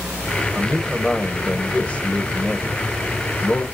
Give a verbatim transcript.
and who combined than this lives never. Both